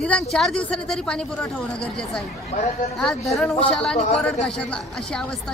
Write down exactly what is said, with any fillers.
निदान चार दिवसांनी तरी पाणी पुरवठा होणं गरजेचं आहे. आज धरण उशाला आणि कोरड घाशाला अशी अवस्था